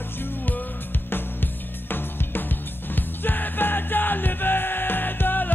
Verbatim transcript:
you were. Say better living.